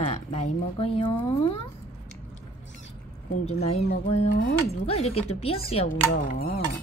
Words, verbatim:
많이 먹어요. 공주 많이 먹어요. 누가 이렇게 또 삐약삐약 울어.